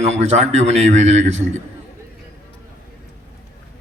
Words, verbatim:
നമുക്ക് ചാണ്ടിയുമനെ ഈ വേദിയിലേക്ക് ക്ഷണിക്കാം.